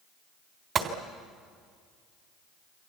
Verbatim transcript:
(no speech)